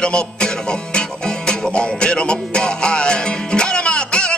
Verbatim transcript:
'em up, hit 'em up, hit 'em up high.